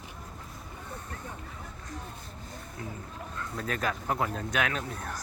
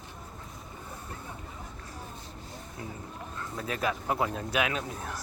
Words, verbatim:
บรรยากาศพักผ่อนหย่อนใจนะครับ